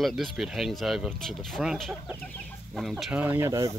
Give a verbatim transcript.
This bit hangs over to the front when I'm towing it over